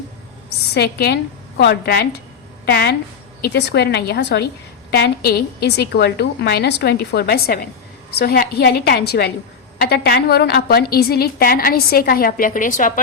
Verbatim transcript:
second quadrant tan इथे square नाही हा sorry tan A is equal to minus twenty four by seven. So ही आली टॅनची value. आता tan वरून आपण इझिली टॅन आणि सेक आहे आपल्याकडे, सो आपण